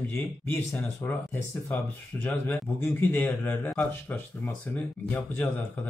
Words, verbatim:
Bir sene sonra testi tabi tutacağız ve bugünkü değerlerle karşılaştırmasını yapacağız arkadaşlar.